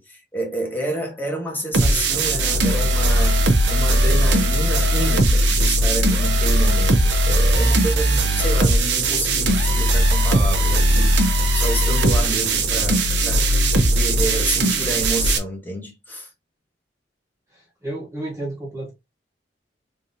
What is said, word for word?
É, é, era, era uma sensação, era, era uma, uma adrenalina única de estar ali naquele momento. É uma coisa, sei lá, não consigo explicar com palavras, né? Só estando lá mesmo para é, sentir a emoção, entende? Eu, eu entendo completamente.